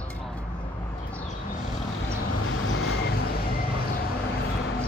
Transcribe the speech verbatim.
(no speech)